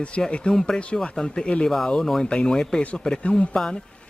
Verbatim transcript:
Este es un precio bastante elevado, noventa y nueve pesos, pero este es un pan